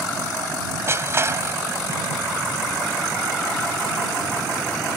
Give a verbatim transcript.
(no speech)